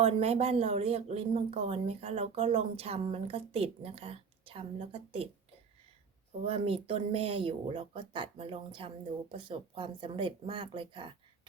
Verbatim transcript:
กรไหมบ้านเราเรียกลิ้นมังกรไหมคะเราก็ลองชำมันก็ติดนะคะชำแล้วก็ติดเพราะว่ามีต้นแม่อยู่เราก็ตัดมาลองชำดูประสบความสำเร็จมากเลยค่ะ